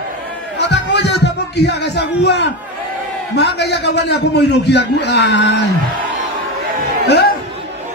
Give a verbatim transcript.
Atakuja utapokia kasagua. Manga ya kawan aku mau inukia aku. Ai. Eh?